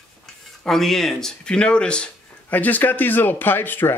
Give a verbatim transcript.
on the ends. If you notice, I just got these little pipe straps.